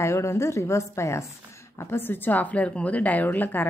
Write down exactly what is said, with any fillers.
Diode வந்து reverse bias. அப்போ சுவிட்ச் ஆஃபில் இருக்கும்போது டயோடில் கரண்ட்